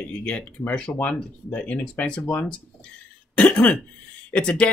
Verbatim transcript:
You get commercial one, the inexpensive ones. It's a dead